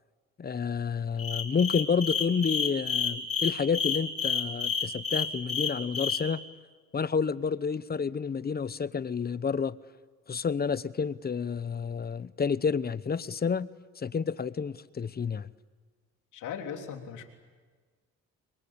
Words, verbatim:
آآ ممكن برضه تقول لي إيه الحاجات اللي أنت اكتسبتها في المدينة على مدار سنة، وأنا هاقول لك برضه إيه الفرق بين المدينة والسكن اللي برّه، خصوصًا إن أنا سكنت آه، تاني ترم يعني في نفس السنة، سكنت في حاجتين مختلفين يعني. مش عارف يا اسطى، انت مش